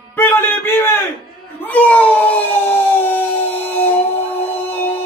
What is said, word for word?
¡Pégale, pibe! ¡Gol!